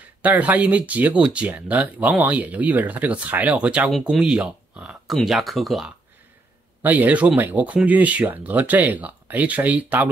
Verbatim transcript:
但是它因为结构简单，往往也就意味着它这个材料和加工工艺要啊更加苛刻啊。那也就是说，美国空军选择这个 H A W